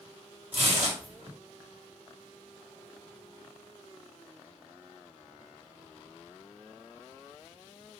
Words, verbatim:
(no speech)